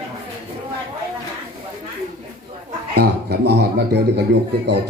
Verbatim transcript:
อ่าขันมาหอดมาเจอที่กระยุกคือเก่า